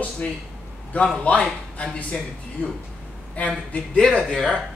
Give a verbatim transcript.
mostly gonna like and they send it to you. And the data there